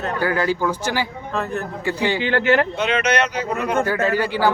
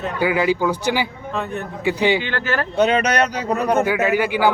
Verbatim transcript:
ਤੇਰੇ daddy police 'ਚ ਨੇ? ਹਾਂਜੀ ਹਾਂਜੀ। ਕਿੱਥੇ ਕੀ ਲੱਗੇ ਨੇ? ਤੇਰੇ ਡੈਡੀ ਦਾ ਕੀ ਨਾਮ?